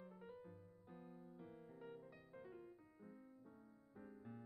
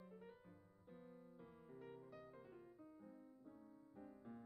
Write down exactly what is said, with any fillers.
(no speech)